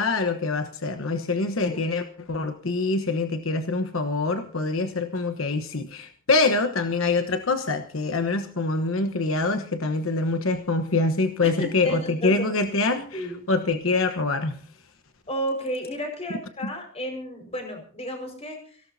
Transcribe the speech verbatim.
a lo que va a hacer, ¿no? Y si alguien se detiene por ti, si alguien te quiere hacer un favor, podría ser como que ahí sí. Pero también hay otra cosa, que al menos como a mí me han criado, es que también tener mucha desconfianza y puede ser que o te quiere coquetear Sí. o te quiere robar. Ok, mira que acá en, bueno, digamos que